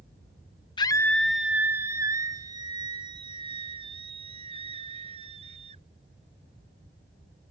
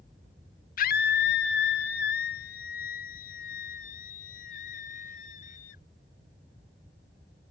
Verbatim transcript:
(no speech)